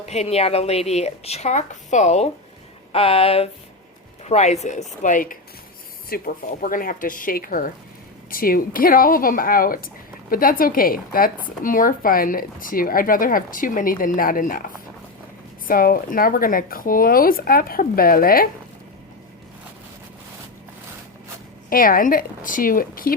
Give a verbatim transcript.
Pinata Lady chock full of prizes, like super full. We're gonna have to shake her to get all of them out, but that's okay. That's more fun to, I'd rather have too many than not enough. So now we're gonna close up her belly. And to keep